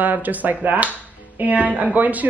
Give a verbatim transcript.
uh, just like that. And I'm going to